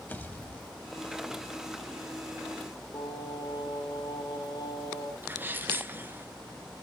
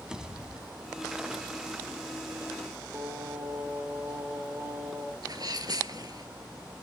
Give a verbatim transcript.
(no speech)